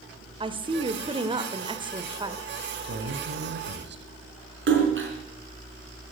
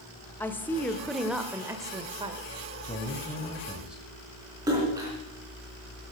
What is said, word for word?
I see you're putting up an excellent fight.